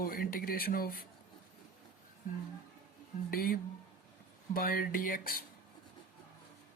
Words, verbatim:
integration of d by dx